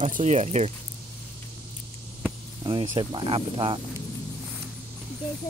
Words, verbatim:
Oh, so yeah, here. And then you said my appetite.